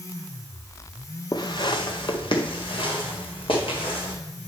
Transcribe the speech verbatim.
(no speech)